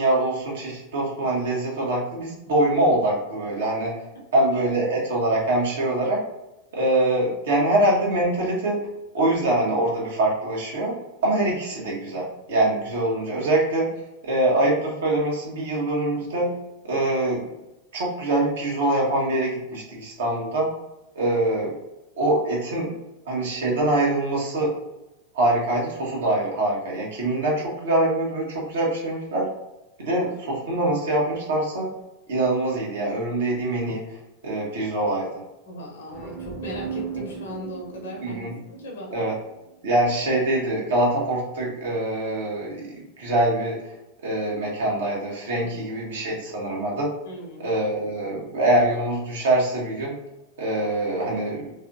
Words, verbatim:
Ya olsun, çeşitli olsun, hani lezzet odaklı, biz doyuma odaklı böyle, hani hem böyle et olarak hem şey olarak. Ee, Yani herhalde mentalite o yüzden hani orada bir farklılaşıyor. Ama her ikisi de güzel. Yani güzel olunca. Özellikle e, ayıptır söylemesi, bir yıl dönümümüzde e, çok güzel bir pirzola yapan bir yere gitmiştik İstanbul'da. Ee, O etin hani şeyden ayrılması harikaydı. Sosu da ayrı harika. Yani kemiğinden çok güzel yapıyor. Böyle çok güzel pişirmişler. Bir de sosunu da nasıl yapmışlarsa inanılmaz iyiydi. Yani ömrümde yediğim en iyi e, pirzolaydı. Vay, çok merak ettim şu anda o kadar. Hı hı. Hangisi acaba? Evet. Yani şeydeydi. Galata Port'ta e, güzel bir e, mekandaydı. Frankie gibi bir şeydi sanırım adı. Hmm. E, Eğer yolunuz düşerse bir gün e, hani